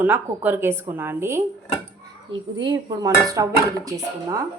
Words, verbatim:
కుక్కర్కి వేసుకున్నా అండి. ఇది ఇప్పుడు మనం స్టవ్ వెలిగించేసుకుందాం.